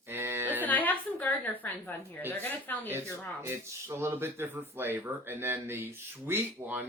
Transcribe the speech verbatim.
And listen, I have some gardener friends on here. They're going to tell me if you're wrong. It's a little bit different flavor. And then the sweet one